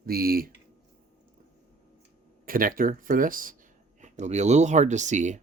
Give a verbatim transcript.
the connector for this. It'll be a little hard to see,